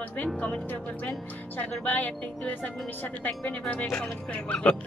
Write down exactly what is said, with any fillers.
বলবেন, কমেন্ট করে বলবেন সাগর ভাই একটা ইতিবাচক সাথে থাকবেন, এভাবে কমেন্ট করে বলবেন।